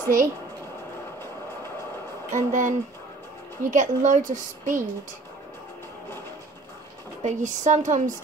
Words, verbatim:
See? And then you get loads of speed. But you sometimes